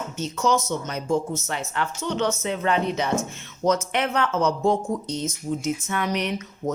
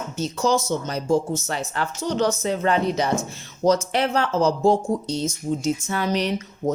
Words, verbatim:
because of my buckle size. I've told us severally that whatever our buckle is will determine what